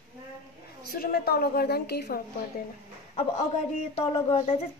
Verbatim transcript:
सुरुमै तल गर्दा पनि केही फरक पर्दैन। अब अगाडि तल गर्दा चाहिँ